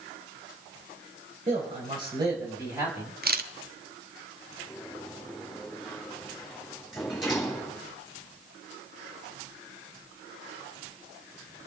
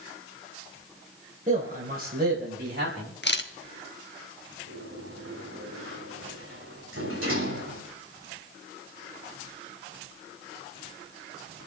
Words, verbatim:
Still, I must live and be happy.